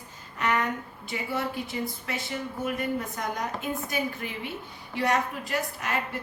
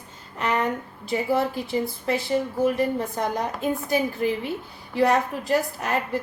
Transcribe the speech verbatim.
and Jaguar Kitchen special golden masala instant gravy. You have to just add with